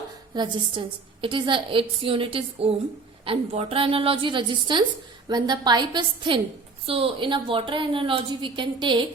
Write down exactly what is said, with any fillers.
resistance. It is a, its unit is ohm. And water analogy resistance, when the pipe is thin. So in a water analogy we can take